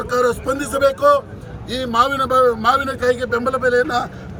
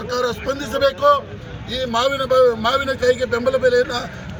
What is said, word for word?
ಸರ್ಕಾರ ಸ್ಪಂದಿಸಬೇಕು. ಈ ಮಾವಿನ ಮಾವಿನಕಾಯಿಗೆ ಬೆಂಬಲ ಬೆಲೆಯನ್ನು